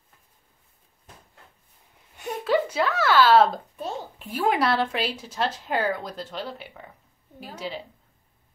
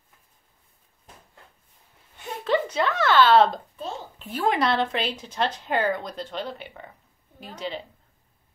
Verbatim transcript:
Good job! Thanks. You were not afraid to touch her with the toilet paper. No. You did it.